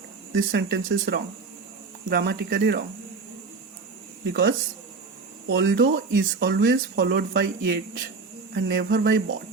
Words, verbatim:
this sentence is wrong, grammatically wrong, because although is always followed by yet and never by but.